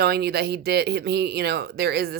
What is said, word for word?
showing you that he did, he, he, you know, there is this